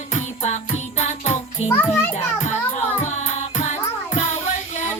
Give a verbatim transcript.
Ipakita tong hindi dapat hawakan. Bawal yan